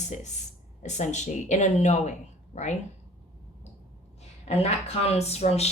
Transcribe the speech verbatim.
essentially, in a knowing, right? And that comes from